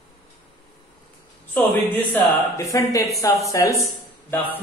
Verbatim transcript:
So with these uh, different types of cells, the